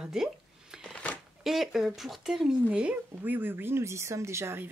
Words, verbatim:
Et euh, pour terminer, oui, oui, oui, nous y sommes déjà arrivés.